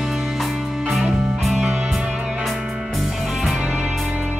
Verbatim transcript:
(no speech)